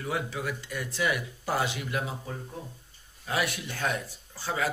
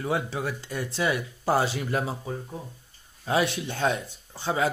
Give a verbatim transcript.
الواد بغات اتاي الطاجين بلا ما نقول لكم هاي شي الحياة واخا بعد